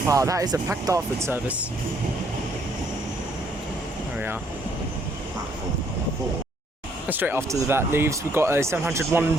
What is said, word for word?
Wow, that is a packed Dartford service. There we are. And straight after that leaves, we've got a seven hundred one